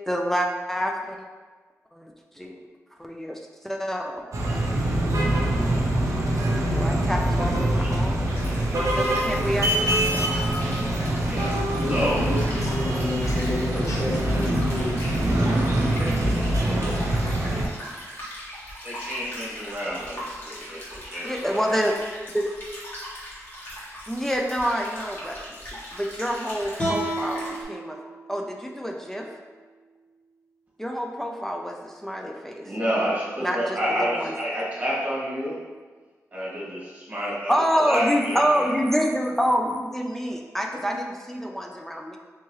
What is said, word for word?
the laughing for yourself. One tap so they can't react. No. Yeah, well, the, the, yeah, no, I know, but but your whole profile became a. Oh, did you do a GIF? Your whole profile was the smiley face. No, I not just I, I, the I, I tapped on you and I did the smiley. Oh, you, oh, you did. The, oh, you did me. I because I didn't see the ones around me.